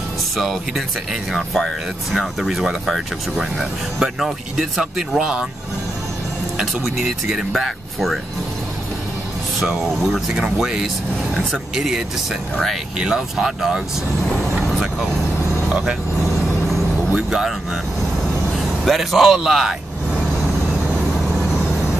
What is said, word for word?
So he didn't set anything on fire. That's not the reason why the fire trucks were going there. But no, he did something wrong, and so we needed to get him back for it. So we were thinking of ways, and some idiot just said, "Alright, he loves hot dogs." I was like, "Oh, okay. Well, we've got him then." That is all a lie.